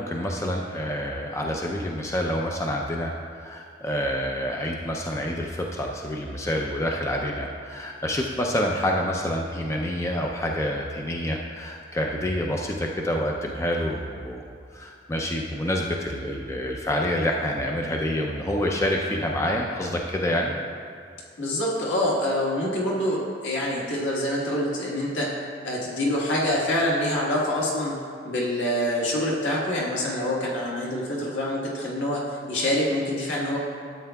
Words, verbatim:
ممكن مثلًا آآ على سبيل المثال لو مثلًا عندنا آآ عيد مثلًا عيد الفطر على سبيل المثال وداخل علينا، أشوف مثلًا حاجة مثلًا إيمانية أو حاجة دينية كهدية بسيطة كده وأقدّمها له ماشي، بمناسبة ال ال الفعالية اللي إحنا هنعملها ديّة وإن هو يشارك فيها معايا، قصدك كده يعني؟ بالضبط آه، آآ وممكن برضه يعني تقدر زي ما أنت قُلت إن أنت آآ تدّي له حاجة فعلًا ليها علاقة أصلًا بالشغل بتاعكم، يعني مثلًا لو هو كان عن عيد الفطر فعلًا ممكن تخلّيه إن هو يشارك، ممكن دي فعلًا إن هو